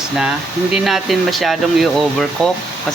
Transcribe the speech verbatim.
na hindi natin masyadong i-overcook